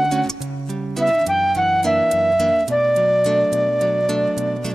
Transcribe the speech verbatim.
(no speech)